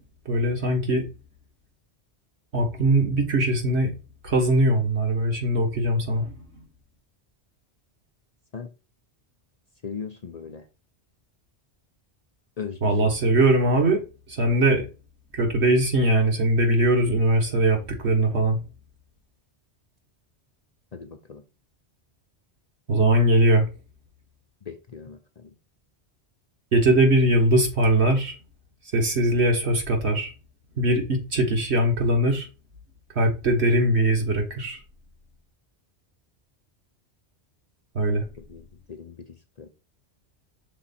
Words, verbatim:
Böyle sanki aklımın bir köşesinde kazınıyor onlar. Böyle şimdi okuyacağım sana. Sen seviyorsun böyle Vallahi özlüsün. seviyorum abi. Sen de kötü değilsin yani. Seni de biliyoruz üniversitede yaptıklarını falan. Hadi bakalım. O zaman geliyor. Bekliyorum efendim. Gecede bir yıldız parlar, sessizliğe söz katar. Bir iç çekiş yankılanır, kalpte derin bir iz bırakır. Öyle. Derin bir iz bırakır.